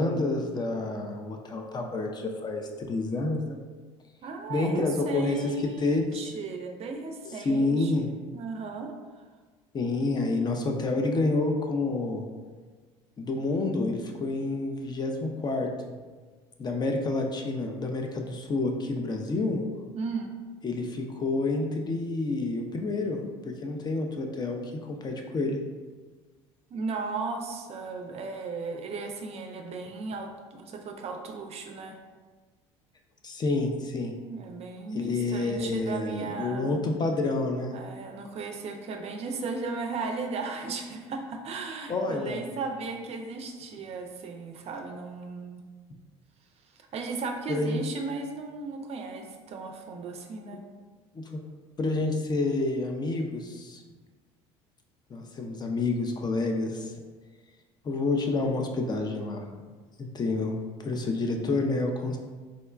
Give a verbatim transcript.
plantas da o tabarte já faz três anos, né? Ah, é Dentre as ocorrências que teve, recente, é bem recente. sim, Aham. sim, aí nosso hotel ele ganhou como do mundo, ele ficou em vigésimo quarto. Da América Latina, da América do Sul aqui no Brasil, Hum. ele ficou entre o primeiro, porque não tem outro hotel que compete com ele. Nossa, é, ele é assim, ele é bem alto, você falou que é alto luxo, né? Sim, sim. É bem Ele distante da é um outro minha. padrão, né? É, eu não conhecia porque é bem distante da minha realidade. Eu nem Olha, sabia que existia, assim, sabe? Não... A gente sabe que por a existe, gente, mas não, não conhece tão a fundo assim, né? por a gente ser amigos, nós temos amigos, colegas, eu vou te dar uma hospedagem lá. Eu tenho, por eu ser diretor, né? Eu